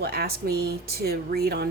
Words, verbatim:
will ask me to read on